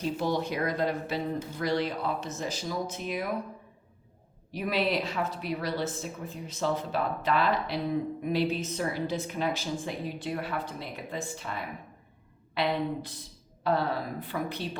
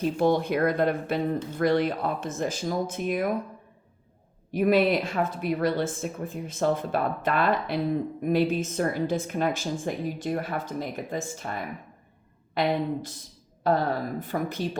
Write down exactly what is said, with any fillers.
people here that have been really oppositional to you, you may have to be realistic with yourself about that, and maybe certain disconnections that you do have to make at this time. And um, from people